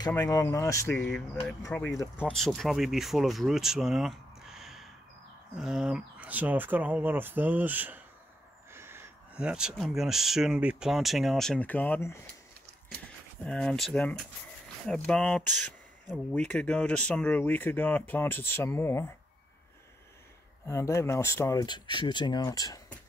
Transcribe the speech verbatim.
coming along nicely. They probably the pots will probably be full of roots by now. Um, so I've got a whole lot of those that I'm going to soon be planting out in the garden. And then about a week ago, just under a week ago, I planted some more, and they've now started shooting out